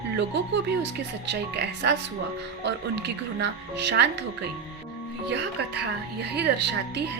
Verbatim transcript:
लोगों को भी उसकी सच्चाई का एहसास हुआ और उनकी घृणा शांत हो गई। यह कथा यही दर्शाती है